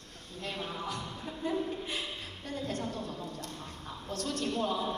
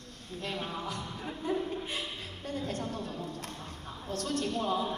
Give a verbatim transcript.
准备吗？但是台上动手动脚啊！好，我出题目喽。